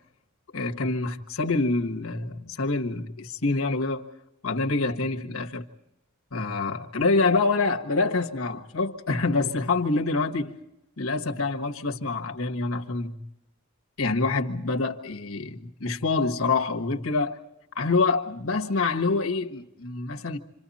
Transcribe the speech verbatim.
آه، كان ساب ال ساب ال- السين يعني وكده، وبعدين رجع تاني في الآخر. فرجع بقى وأنا بدأت أسمع، شفت؟ بس الحمد لله دلوقتي للأسف يعني ما عدتش بسمع أغاني يعني، عشان يعني الواحد بدأ إيه، مش فاضي الصراحة. وغير كده عارف اللي هو بسمع اللي هو إيه، مثلا